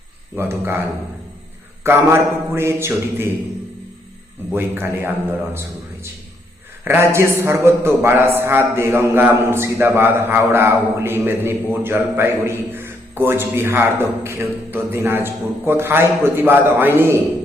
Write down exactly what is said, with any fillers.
গতকাল কামারপুকুরের চটিতে বৈকালে আন্দোলন শুরু হয়েছে। রাজ্যের সর্বত্র বারাসাত, দেগঙ্গা, মুর্শিদাবাদ, হাওড়া, হুগলি, মেদিনীপুর, জলপাইগুড়ি, কোচবিহার, দক্ষিণ উত্তর দিনাজপুর, কোথায় প্রতিবাদ হয়নি?